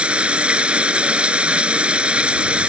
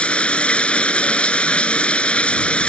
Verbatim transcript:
(no speech)